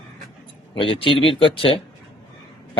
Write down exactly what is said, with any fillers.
ওই যে চিরবির করছে